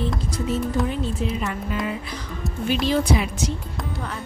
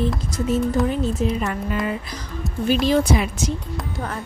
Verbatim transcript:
কিছুদিন ধরে নিজের রান্নার ভিডিও ছাড়ছি। তো আজ